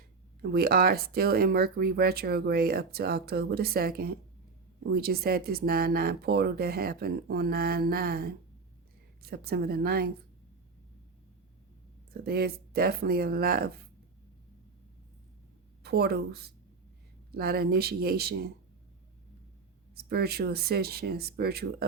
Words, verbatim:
We are still in Mercury retrograde up to October the second. We just had this nine nine portal that happened on nine nine, September the ninth. So there's definitely a lot of portals, a lot of initiation, spiritual ascension, spiritual